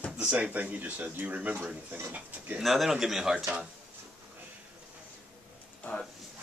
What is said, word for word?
the same thing he just said. Do you remember anything about the game? No, they don't give me a hard time. Uh,